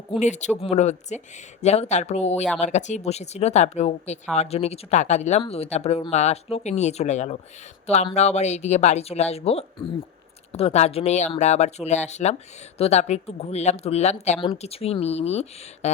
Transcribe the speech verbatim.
কুলের চোখ মনে হচ্ছে। যাই হোক, তারপরে ওই আমার কাছেই বসেছিল, তারপরে ওকে খাওয়ার জন্য কিছু টাকা দিলাম, ওই তারপরে ওর মা আসলো, ওকে নিয়ে চলে গেল। তো আমরা আবার এইদিকে বাড়ি চলে আসবো, তো তার জন্যই আমরা আবার চলে আসলাম। তো তারপরে একটু ঘুরলাম টুরলাম, তেমন কিছুই নিইনি।